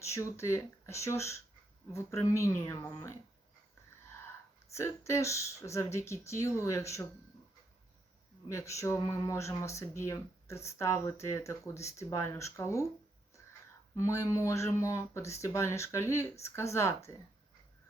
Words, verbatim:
чути, а що ж випромінюємо ми. Це теж завдяки тілу, якщо, якщо ми можемо собі представити таку десятибальну шкалу, ми можемо по десятибальній шкалі сказати,